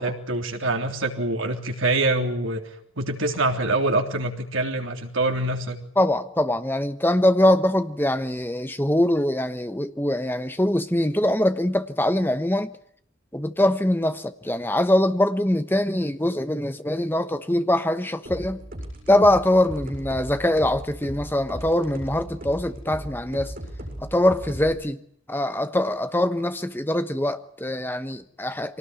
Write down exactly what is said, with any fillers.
تعبت وشقيت على نفسك وقريت كفاية وكنت بتسمع في الأول أكتر ما بتتكلم عشان تطور من نفسك؟ طبعا طبعا، يعني الكلام ده بيقعد بياخد يعني شهور، ويعني و- ويعني شهور وسنين، طول عمرك انت بتتعلم عموما وبتطور فيه من نفسك. يعني عايز اقول لك برضو ان تاني جزء بالنسبه لي اللي هو تطوير بقى حياتي الشخصيه، ده بقى اطور من ذكائي العاطفي مثلا، اطور من مهاره التواصل بتاعتي مع الناس، اطور في ذاتي، أط- اطور من نفسي في اداره الوقت. يعني أح-